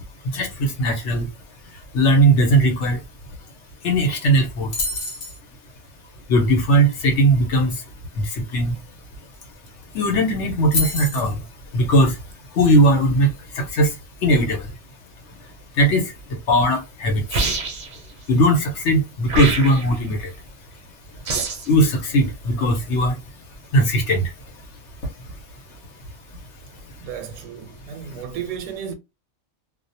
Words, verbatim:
It just feels natural. Learning doesn't require any external force. Your default setting becomes discipline. You wouldn't need motivation at all because who you are would make success inevitable. That is the power of habits. You don't succeed because you are motivated. You succeed because you are consistent. That's true. And motivation is